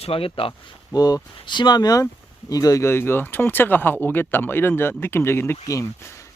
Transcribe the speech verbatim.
심하겠다. 뭐 심하면 이거 이거 이거 총체가 확 오겠다. 뭐 이런 느낌적인 느낌.